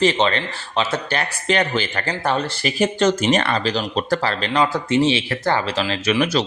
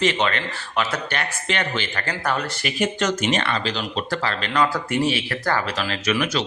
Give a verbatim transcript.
pay করেন অর্থাৎ tax payer হয়ে থাকেন তাহলে সেক্ষেত্রেও তিনি আবেদন করতে পারবেন না, অর্থাৎ তিনি এক্ষেত্রে আবেদনের জন্য যোগ্য